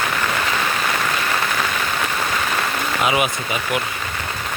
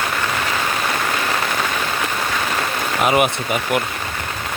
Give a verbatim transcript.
আরও আছে। তারপর